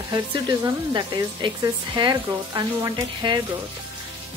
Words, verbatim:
hirsutism, that is excess hair growth, unwanted hair growth.